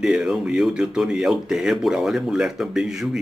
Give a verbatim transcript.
Leão, eu, Deotoniel, Débora, olha a mulher também juiz.